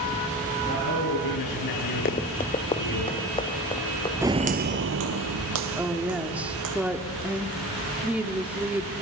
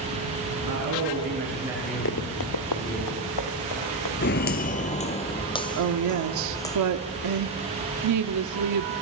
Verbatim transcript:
Oh yes, but maybe if we